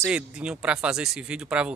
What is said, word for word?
cedinho para fazer esse vídeo para você.